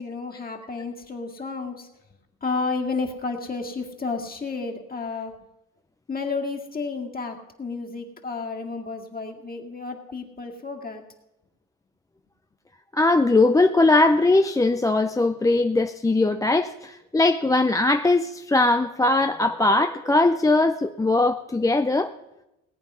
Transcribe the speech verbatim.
you know happens through songs. Uh, even if culture shifts or shade, uh, melodies stay intact. Music uh, remembers why we, what people forgot. Uh, global collaborations also break the stereotypes, like when artists from far apart cultures work together.